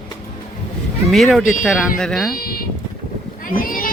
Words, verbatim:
మీరు ఒకటి ఇస్తారా అందరూ?